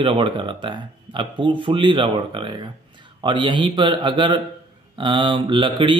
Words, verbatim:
रबड़ का रहता है, अब फुल्ली रबड़ का रहेगा। और यहीं पर अगर लकड़ी